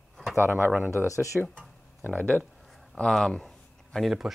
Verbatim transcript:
I thought I might run into this issue, and I did. Um, I need to push